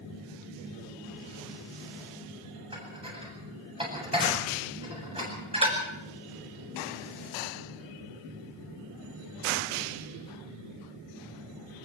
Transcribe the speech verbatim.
(no speech)